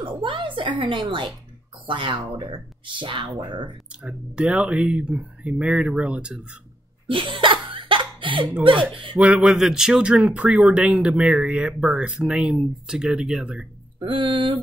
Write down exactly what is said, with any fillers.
Why isn't her name like Cloud or Shower? I doubt he he married a relative. Or but, with, with the children preordained to marry at birth, named to go together. Mm,